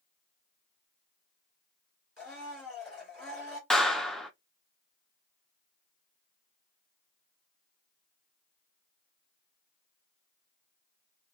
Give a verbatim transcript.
(no speech)